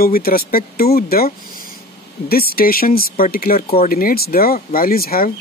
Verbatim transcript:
So with respect to the this station's particular coordinates, the values have